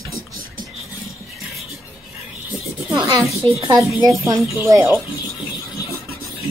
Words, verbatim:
I'll actually cut this one blue.